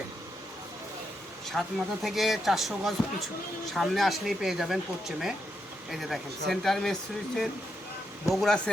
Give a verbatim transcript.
সাত মাথা থেকে চারশো গজ পিছু সামনে আসলেই পেয়ে যাবেন পশ্চিমে। এই যে দেখেন সেন্টার মেস সুইচের বগুড়া